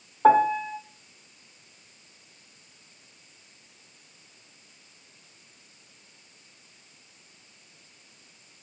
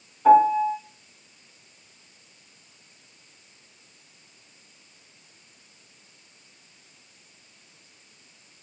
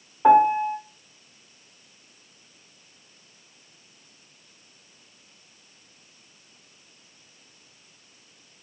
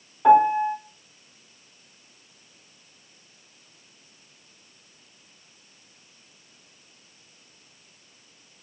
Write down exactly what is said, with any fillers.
(no speech)